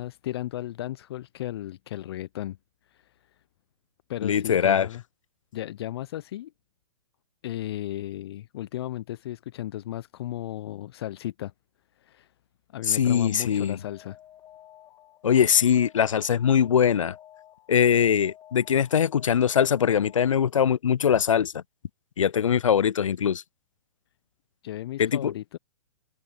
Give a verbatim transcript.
más tirando al dancehall que al, que al reggaetón. Pero sí, Literal. ya, ya, ya más así, eh, últimamente estoy escuchando es más como salsita. A mí me trama Sí, mucho la sí. salsa. Oye, sí, la salsa es muy buena. Eh, ¿de quién estás escuchando salsa? Porque a mí también me gusta mu- mucho la salsa. Y ya tengo mis favoritos incluso. Yo de mis ¿Qué tipo? favoritos.